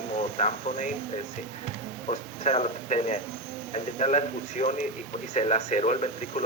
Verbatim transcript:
o tamponade, eh, sí. O sea, lo que tenía, ya la efusión y, y, y se laceró el ventrículo